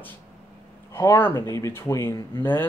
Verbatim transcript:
harmony between men